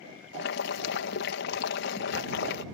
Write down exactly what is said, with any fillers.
(no speech)